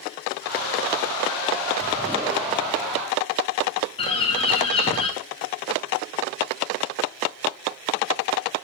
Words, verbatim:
(no speech)